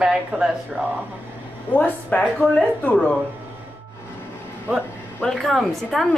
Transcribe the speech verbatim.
Bad cholesterol. What's bad cholesterol? Well, welcome. Sit down.